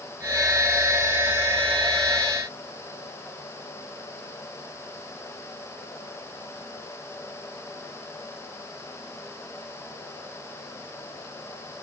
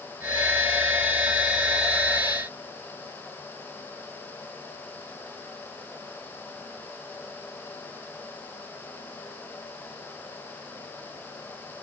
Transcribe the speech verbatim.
(no speech)